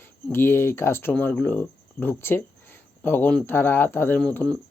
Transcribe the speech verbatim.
গিয়ে কাস্টমারগুলো ঢুকছে, তখন তারা তাদের মতন